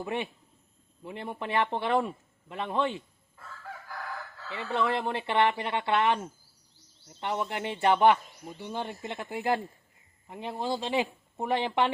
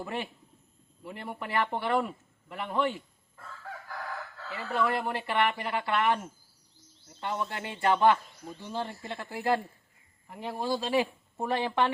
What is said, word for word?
Pobre, muna mo panihapo karon, balanghoy. Kaya balanghoy mo ni kara pinakakraan. Ang tawag ani Java, mudunar ning pila ka tuigan. Ang yang unod ani, pula yang pan